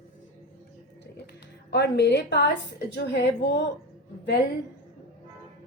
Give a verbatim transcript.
ठीक है। और मेरे पास जो है वो वेल